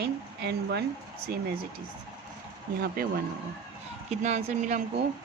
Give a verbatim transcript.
Nine and one same as it is, यहाँ पे one होगा। कितना आंसर मिला हमको?